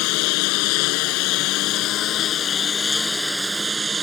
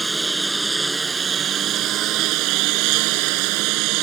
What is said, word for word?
(no speech)